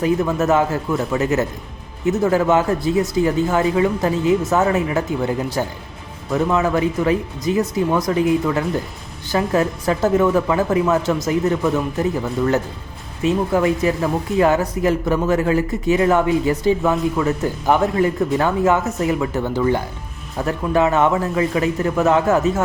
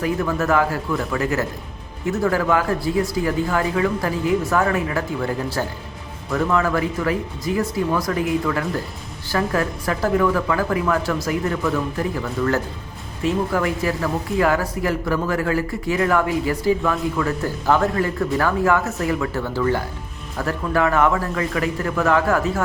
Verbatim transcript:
செய்து வந்ததாக கூறப்படுகிறது. இது தொடர்பாக ஜிஎஸ்டி அதிகாரிகளும் தனியே விசாரணை நடத்தி வருகின்றனர். வருமான வரித்துறை ஜிஎஸ்டி மோசடியை தொடர்ந்து சங்கர் சட்டவிரோத பணப்பரிமாற்றம் செய்திருப்பதும் தெரிய வந்துள்ளது. திமுகவைச் சேர்ந்த முக்கிய அரசியல் பிரமுகர்களுக்கு கேரளாவில் எஸ்டேட் வாங்கி கொடுத்து அவர்களுக்கு பினாமியாக செயல்பட்டு வந்துள்ளார். அதற்குண்டான ஆவணங்கள் கிடைத்திருப்பதாக அதிகாரி